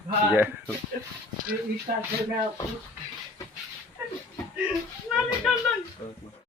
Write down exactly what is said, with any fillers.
Yeah. You start getting out.